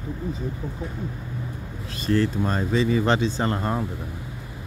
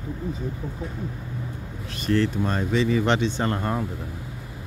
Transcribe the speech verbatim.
Shit, maar ik weet niet wat is aan de hand.